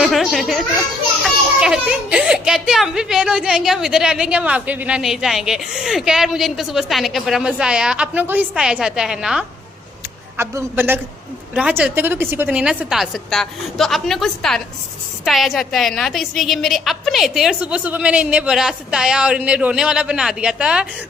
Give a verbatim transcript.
कहते कहते हम भी फेल हो जाएंगे, हम इधर रह लेंगे, हम आपके बिना नहीं जाएंगे। खैर मुझे इनको सुबह सताने का बड़ा मज़ा आया। अपनों को ही सताया जाता है ना, अब बंदा राह चलते को तो किसी को तो नहीं ना सता सकता, तो अपने को सता सताया जाता है ना, तो इसलिए ये मेरे अपने थे और सुबह सुबह मैंने इन्हें बड़ा सताया और इन्हें रोने वाला बना दिया था।